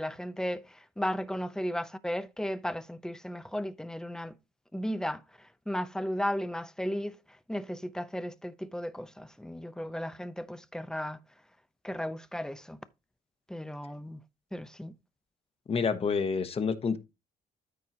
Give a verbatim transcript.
La gente va a reconocer y va a saber que para sentirse mejor y tener una vida más saludable y más feliz necesita hacer este tipo de cosas. Y yo creo que la gente pues querrá, querrá buscar eso. Pero, pero sí. Mira, pues son dos puntos.